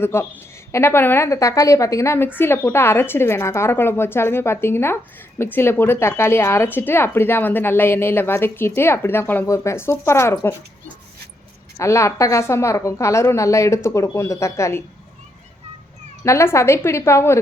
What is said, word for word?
இருக்கும். என்ன பண்ணுவேன்னா இந்த தக்காளியை பார்த்திங்கன்னா மிக்சியில் போட்டு அரைச்சிடுவேன். நான் காரக்குழம்பு வச்சாலுமே பார்த்திங்கன்னா மிக்சியில் போட்டு தக்காளியை அரைச்சிட்டு அப்படி தான் வந்து நல்லா எண்ணெயில் வதக்கிட்டு அப்படி தான் குழம்பு வைப்பேன். சூப்பராக இருக்கும், நல்லா அட்டகாசமாக இருக்கும், கலரும் நல்லா எடுத்து கொடுக்கும் இந்த தக்காளி, நல்லா சதைப்பிடிப்பாகவும் இருக்கும்.